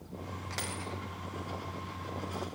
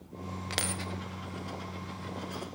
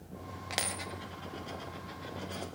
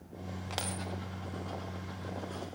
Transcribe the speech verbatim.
(no speech)